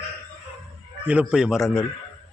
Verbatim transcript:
இலுப்பை மரங்கள்,